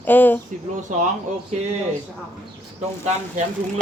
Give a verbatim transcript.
เออสิบโลสองโอเคตรงกันแถมถุง